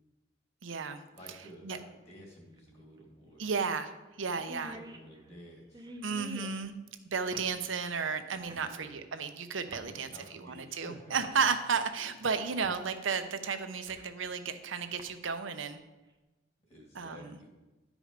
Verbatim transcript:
Yeah. Yeah. Yeah. Yeah, yeah. Mhm. Belly dancing or I mean, not for you. I mean, you could belly dance if you wanted to. But, you know, like, the the type of music that really get kinda gets you going and um